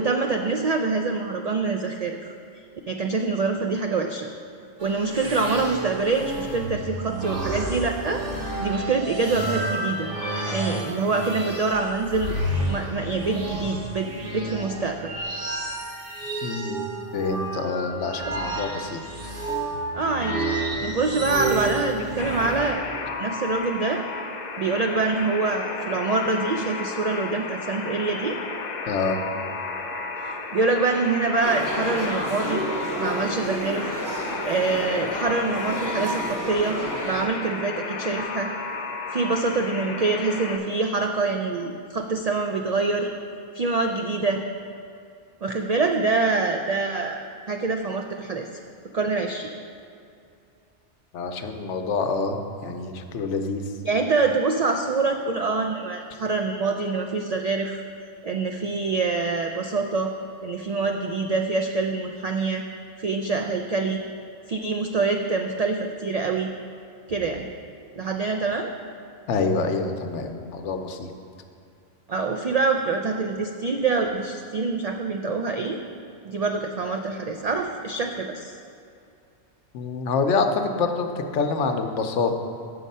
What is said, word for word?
تم تدنيسها بهذا المهرجان من الزخارف، يعني كان شايف ان الزخرفه دي حاجه وحشه، وان مشكله العماره المستقبليه مش مشكله ترتيب خطي والحاجات دي، لا دي مشكله ايجاد واجهات جديده، يعني اللي هو اكنك بتدور على منزل يعني بيت جديد، بيت, بيت في المستقبل. فهمت. اه لا عشان الموضوع بسيط. اه يعني نخش بقى على اللي بعدها، بيتكلم على نفس الراجل ده، بيقولك بقى ان هو في العماره دي، شايف الصوره اللي قدام بتاعت سانت إيليا دي؟ اه بيقولك بقى ان هنا بقى اتحرر من الفاضي، ما عملش زخارف، اه اتحرر من عمارة الحراسة الخطية، بقى عمل كيرفات اكيد شايفها، في بساطة ديناميكية، تحس ان في حركة، يعني خط السماء بيتغير، في مواد جديدة، واخد بالك؟ ده ده حاجة كده في عمارة الحداثة في القرن العشرين. عشان الموضوع اه يعني شكله لذيذ. يعني انت تبص على الصورة تقول اه ان اتحرر من الماضي، ان مفيش زخارف، ان في بساطة، ان في مواد جديدة، في اشكال منحنية، في انشاء هيكلي، في مستويات مختلفة كتيرة قوي كده، يعني لحد هنا تمام؟ ايوه ايوه تمام، الموضوع بسيط. اه وفي بقى بتاعت الستيل ده، مش ستيل، مش عارفة بينطقوها ايه، دي برضه كانت في عمارة الحداثة، اعرف الشكل بس. مم، هو دي اعتقد برضه بتتكلم عن البساطة.